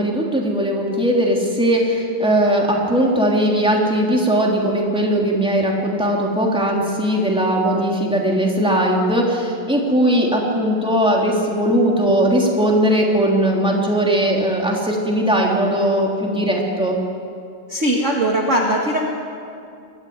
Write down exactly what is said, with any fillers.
di tutto ti volevo chiedere se, ehm, appunto avevi altri episodi come quello che mi hai raccontato poc'anzi della modifica delle slide, in cui appunto avresti voluto rispondere con maggiore, ehm, assertività, in modo più diretto. Sì, allora guarda, ti ra